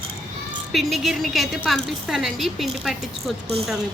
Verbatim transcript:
పిండి గిర్నికి అయితే పంపిస్తానండి, పిండి పట్టించుకొచ్చుకుంటాం.